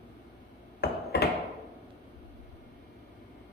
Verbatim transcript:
(no speech)